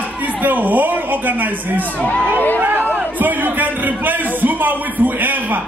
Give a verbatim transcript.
is the whole organization. So you can replace Zuma with whoever.